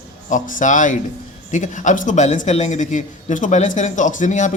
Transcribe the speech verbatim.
Oxide, ठीक है। अब इसको बैलेंस कर लेंगे। देखिए जब इसको बैलेंस करेंगे तो ऑक्सीजन यहाँ पे